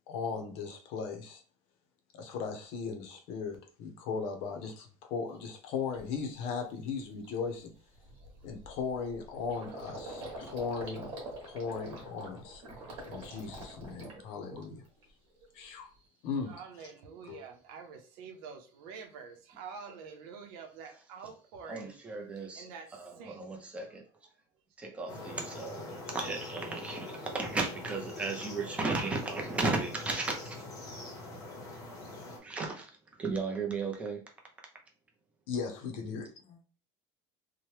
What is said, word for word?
on this place. That's what I see in the spirit. He called about just pour, just pouring. He's happy. He's rejoicing and pouring on us, pouring, pouring on us. In Jesus' name, Hallelujah. Mm. Hallelujah. I receive those rivers. Hallelujah. That outpouring. I want to share this. And that uh, hold on one second. Take off these uh, headphones. Because as you were speaking about moving. Can y'all hear me okay? Yes, we can hear it.